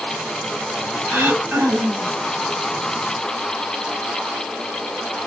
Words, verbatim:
(no speech)